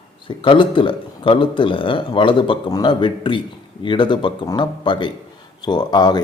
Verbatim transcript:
சரி, கழுத்தில் கழுத்தில் வலது பக்கம்னா வெற்றி, இடது பக்கம்னா பகை. ஸோ ஆகை